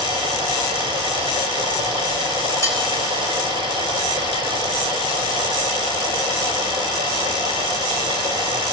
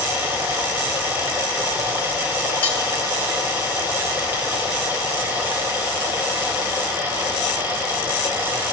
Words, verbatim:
(no speech)